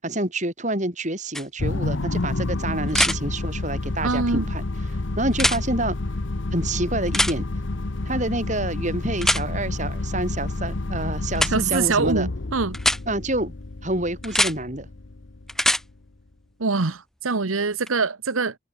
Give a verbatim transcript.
好像觉突然间觉醒了、觉悟了，他就把这个渣男的事情说出来给大家评判，嗯、然后你就发现到很奇怪的一点，他的那个原配小二、小三、小三呃小四、小五什么的，嗯啊就很维护这个男的。哇，这样我觉得这个这个